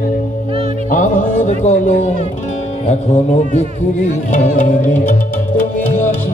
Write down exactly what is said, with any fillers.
আমার কলম এখনো বিক্রি হয়নি।